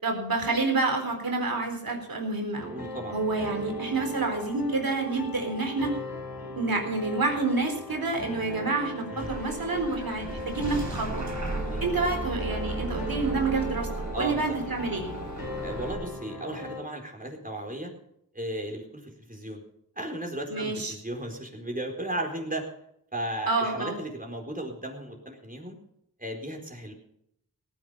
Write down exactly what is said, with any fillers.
طب خلّيني بقى أقاطعك هنا بقى وعايزة أسألك سؤال مهم أوي، قولي طبعًا. هو يعني إحنا مثلًا لو عايزين كده نبدأ إن إحنا نع يعني نوعّي الناس كده إنه يا جماعة إحنا في خطر مثلًا وإحنا عاي محتاجين ناخد خطوة، أنت بقى ت يعني أنت قُلت لي إن ده مجال دراستك، قُل لي آه. بقى أنت هتعمل إيه؟ آآ والله بُصّي، أول حاجة طبعًا الحملات التوعوية آآ اللي بتكون في التلفزيون، أغلب الناس دلوقتي سامعة ماشي. التلفزيون والسوشيال ميديا وكلنا عارفين ده، آه، فالحملات آه. اللي تبقى موجودة قدّامهم قدّام عينيهم آآ دي هتسهّل